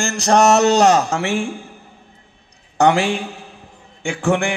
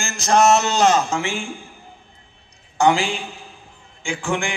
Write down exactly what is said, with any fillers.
ইনশাআল্লাহ আমি আমি এক্ষুনি